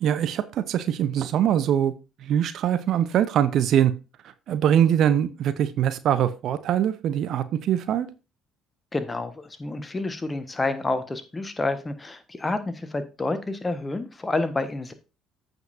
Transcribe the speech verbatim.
Ja, ich habe tatsächlich im Sommer so Blühstreifen am Feldrand gesehen. Äh, Bringen die denn wirklich messbare Vorteile für die Artenvielfalt? Genau. es- Und viele Studien zeigen auch, dass Blühstreifen die Artenvielfalt deutlich erhöhen, vor allem bei Insekten.